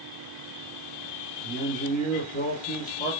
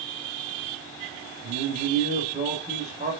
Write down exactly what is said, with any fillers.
New Year, Rocky, fuck.